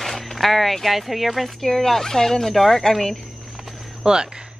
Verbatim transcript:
All right, guys, have you ever been scared outside in the dark? I mean, look,